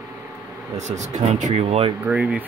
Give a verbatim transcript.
This is country white gravy.